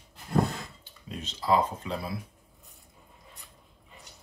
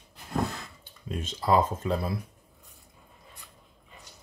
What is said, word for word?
Use half of lemon.